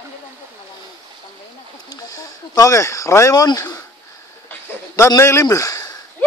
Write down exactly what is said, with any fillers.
Okay, Raymond dan Neil Limber.